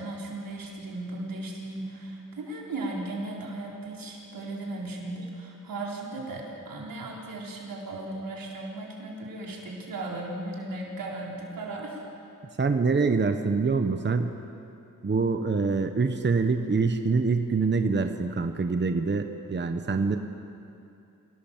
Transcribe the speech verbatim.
ben şunu değiştireyim, bunu değiştireyim demem yani. Genelde hayatta hiç böyle dememişimdir. Haricinde de ne at yarışıyla falan uğraşıyorum. Makine duruyor işte, kiralarım birine garanti para. Sen nereye gidersin biliyor musun? Sen bu üç senelik ilişkinin ilk gününe gidersin kanka, gide gide. Yani sen de